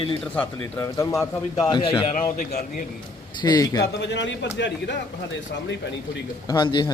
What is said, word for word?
Litre ਸੱਤ litre ਤਾਂ ਮੈਂ ਆਖਾਂ ਵੀ ਦਸ ਹਜ਼ਾਰ ਗਿਆਰਾਂ ਉਹ ਤੇ ਗੱਲ ਨਹੀਂ ਹੈਗੀ। ਠੀਕ ਹੈ, ਸੱਤ ਵਜੇ ਨਾਲ ਹੀ ਪਰ ਦਿਹਾੜੀ ਕਿਹੜਾ ਸਾਡੇ ਸਾਹਮਣੇ ਪੈਣੀ ਥੋੜੀ। ਹਾਂਜੀ।